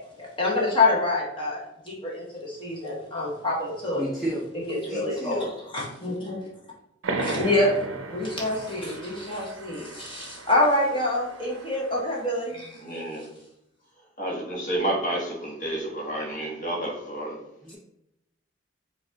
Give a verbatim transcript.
And I'm going to try to ride uh, deeper into the season, um, probably until Me too. it gets really cold. Mm-hmm. Yeah, we shall see. We shall see. All right, y'all. In camp, okay, Billy. Yeah. I was just going to say, my bicycle days are behind me. Y'all have fun.